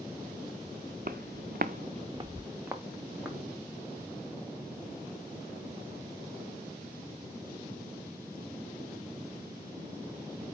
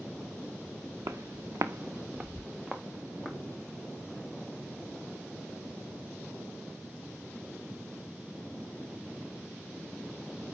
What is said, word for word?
(no speech)